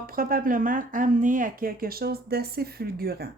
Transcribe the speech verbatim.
probablement amener à quelque chose d'assez fulgurant.